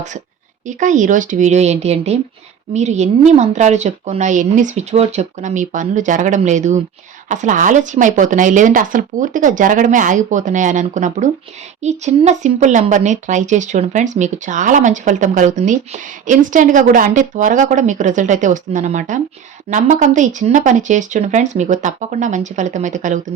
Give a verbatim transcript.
ఇక ఈరోజు వీడియో ఏంటి అంటే, మీరు ఎన్ని మంత్రాలు చెప్పుకున్నా, ఎన్ని స్విచ్ బోర్డ్ చెప్పుకున్నా మీ పనులు జరగడం లేదు, అసలు ఆలస్యం అయిపోతున్నాయి, లేదంటే అసలు పూర్తిగా జరగడమే ఆగిపోతున్నాయి అని అనుకున్నప్పుడు ఈ చిన్న సింపుల్ నెంబర్ని ట్రై చేసి చూడండి ఫ్రెండ్స్. మీకు చాలా మంచి ఫలితం కలుగుతుంది. ఇన్స్టెంట్గా కూడా, అంటే త్వరగా కూడా మీకు రిజల్ట్ అయితే వస్తుందన్నమాట. నమ్మకంతో ఈ చిన్న పని చేసి చూడండి ఫ్రెండ్స్, మీకు తప్పకుండా మంచి ఫలితం అయితే కలుగుతుంది.